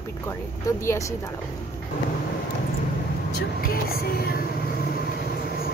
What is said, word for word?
পিট করে। তো দিয়ে আসি, দাঁড়াবো। চুপকে সে